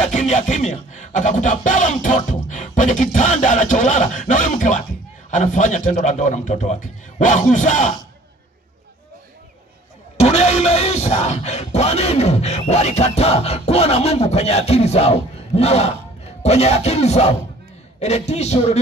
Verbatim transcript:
kimya kimya akakuta baba mtoto kwenye kitanda anacholala na wewe mke wake anafanya tendo la ndoa na mtoto wake wa kuzaa. Dunia imeisha. Kwa nini? Walikataa kuwa na Mungu kwenye akili zao. Na kwenye akili zao.